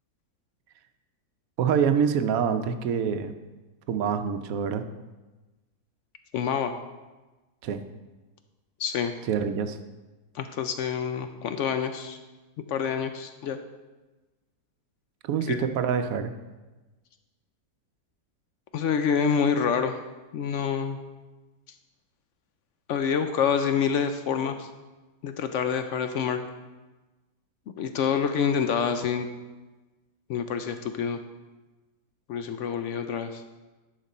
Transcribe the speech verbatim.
Vos habías mencionado antes que fumabas mucho, ¿verdad? Fumaba, Sí, sí, cigarrillas. hasta hace unos cuantos años, un par de años ya. ¿Cómo hiciste Que, para dejar? o sea, que es muy raro. No, había buscado así miles de formas de tratar de dejar de fumar. Y todo lo que intentaba así me parecía estúpido, porque siempre volvía otra vez.